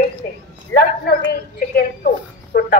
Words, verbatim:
Lucknowi chicken soup तो